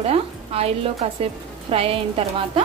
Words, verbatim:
కూడా ఆయిల్లో కాసేపు ఫ్రై అయిన తర్వాత